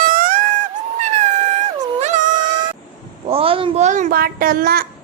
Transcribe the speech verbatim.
போதும் போதும் பாட்டெல்லாம்.